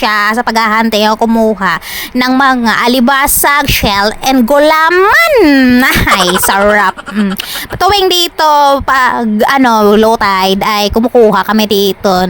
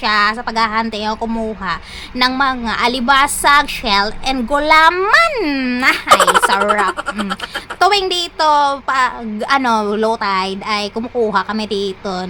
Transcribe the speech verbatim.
siya sa paghahantay o kumuha ng mga alibasag, shell, and gulaman. Ay, sarap. Mm. Tuwing dito, pag ano, low tide, ay kumukuha kami dito